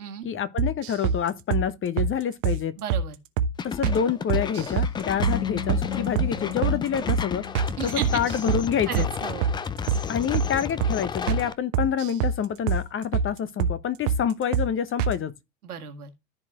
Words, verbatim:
हं. की आपण नाही का ठरवतो आज पन्नास पेजेस झालेच पाहिजेत. बरोबर. तसं दोन पोळ्या घ्यायच्या, डाळ-भात घ्यायचा, सुकी भाजी घ्यायची. जेवढं दिलंय ना सगळं, तसं ताट भरून घ्यायचं खरंच. हो. आणि टार्गेट ठेवायचं. भले आपण पंधरा मिनिटात संपवतो ना, अर्धा तासात संपवा. पण ते संपवायचं म्हणजे संपवायचंच. बरोबर.